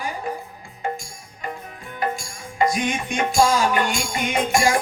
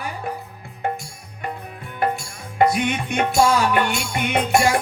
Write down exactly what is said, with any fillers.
जीती पानी की जंग